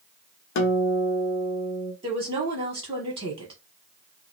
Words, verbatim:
There was no one else to undertake it.